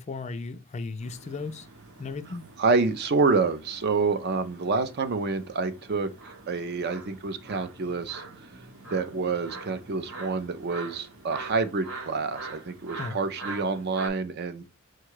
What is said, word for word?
before? Are you are you used to those and everything? I sort of. So um, the last time I went, I took a, I think it was calculus, that was calculus one, that was a hybrid class. I think it was Oh, partially online and